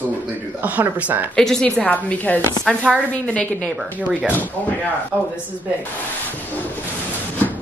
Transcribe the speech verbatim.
absolutely do that. one hundred percent. It just needs to happen because I'm tired of being the naked neighbor. Here we go. Oh my god. Oh, this is big.